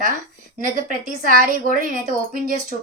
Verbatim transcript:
నైతే ప్రతిసారి కూడా నేనైతే ఓపెన్ చేసి